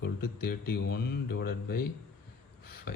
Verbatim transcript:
equal to thirty-one divided by five.